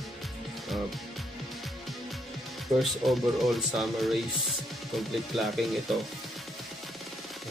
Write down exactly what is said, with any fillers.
uh, first overall summer race complete clacking ito.